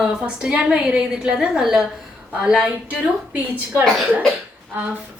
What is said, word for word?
first ഞാൻ wear ചെയ്തിട്ടുള്ളത് നല്ല ലൈറ്റ് ഒരു പീച്ച് കളറുള്ള